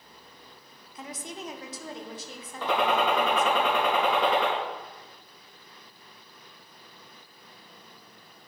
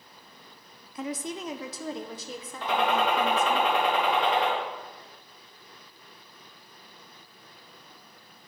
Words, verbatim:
and receiving a gratuity which he accepted without penalty.